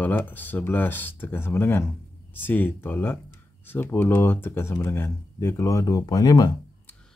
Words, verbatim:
tolak sebelas tekan sama dengan C tolak sepuluh tekan sama dengan, dia keluar dua koma lima.